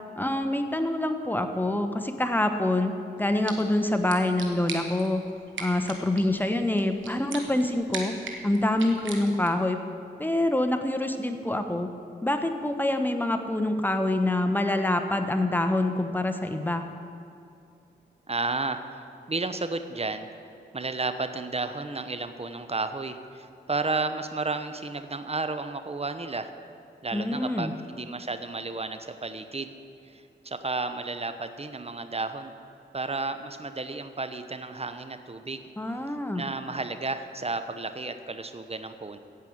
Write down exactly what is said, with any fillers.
Ah, may tanong lang po ako. Kasi kahapon, galing ako dun sa bahay ng lola ko. Ah, sa probinsya yun eh. Parang napansin ko, ang daming punong kahoy. Pero na-curious din po ako, bakit po kaya may mga punong kahoy na malalapad ang dahon kumpara sa iba? Ah, bilang sagot dyan, malalapad ang dahon ng ilang punong kahoy para mas maraming sinag ng araw ang makuha nila, lalo na kapag Hmm, hindi masyado maliwanag sa paligid. Tsaka malalapad din ang mga dahon para mas madali ang palitan ng hangin at tubig ah. na mahalaga sa paglaki at kalusugan ng puno.